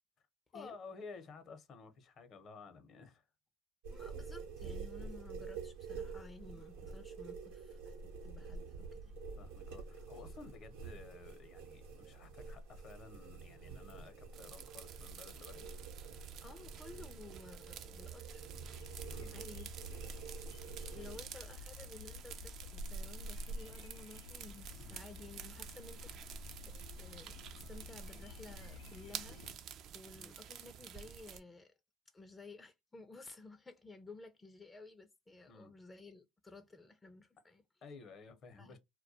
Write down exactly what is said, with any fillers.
ايه. اه او هي اشاعات اصلا ومفيش حاجه، الله اعلم يعني. اه بالظبط يعني، وانا ما جربتش بصراحة يعني، ما حصلش موقف احتكيت بحد او كده. فاهمك اه. هو اصلا بجد آه، يعني مش هحتاج حق فعلا يعني ان انا اركب طيران خالص من بلد لبلد. اه كله بالقطر عادي جدا. لو انت بقى حابب ان انت تركب الطيران داخلي بقى ده موضوع تاني، بس عادي يعني، انا حاسة ان انت بت- بتستمتع بالرحلة كلها. والقطر هناك مش زي مش زي بص هو هي الجملة كليشيه قوي، بس هي هو مش زي القطارات اللي احنا بنشوفها يعني. ايوه ايوه فاهم. بس